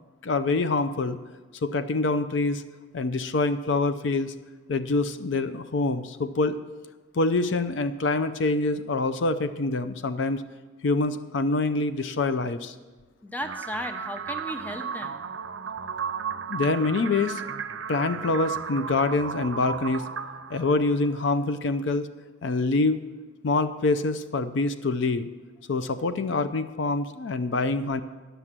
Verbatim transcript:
are very harmful. So cutting down trees and destroying flower fields reduce their homes. So pol- pollution and climate changes are also affecting them. Sometimes humans unknowingly destroy lives. That's sad. How can we help them? There are many ways: plant flowers in gardens and balconies, avoid using harmful chemicals, and leave small places for bees to live. So supporting organic farms and buying honey